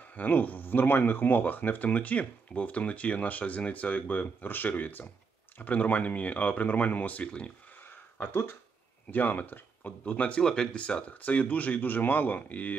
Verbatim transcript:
ну, в нормальних умовах, не в темноті, бо в темноті наша зіниця якби розширюється при нормальному, при нормальному освітленні. А тут діаметр одна ціла п'ять десятих. Це є дуже і дуже мало, і